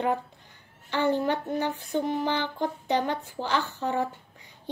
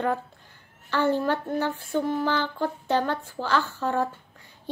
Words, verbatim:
alimat nafsum ma qaddamat wa akharat.